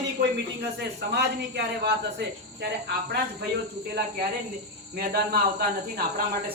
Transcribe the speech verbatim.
કોઈ મીટિંગ હશે, સમાજની ક્યારે વાત હશે ત્યારે આપણા જ ભાઈઓ ચૂંટેલા ક્યારે મેદાનમાં આવતા નથી ને આપણા માટે